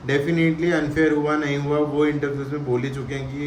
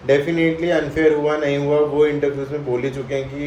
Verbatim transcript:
definitely unfair हुआ नहीं हुआ वो इंटरव्यूज में बोल ही चुके हैं कि